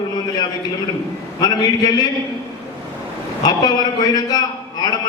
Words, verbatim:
రెండు వందల యాభై కిలోమీటర్లు మనం వీడికెళ్ళి అప్ప వరకు పోయినాక ఆడ